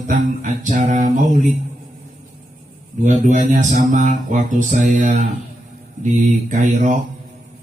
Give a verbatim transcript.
tentang acara maulid. Dua-duanya sama waktu saya di Kairo